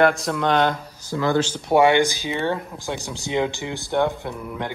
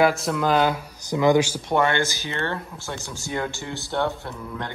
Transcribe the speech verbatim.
Got some uh, some other supplies here. Looks like some C O two stuff and medication.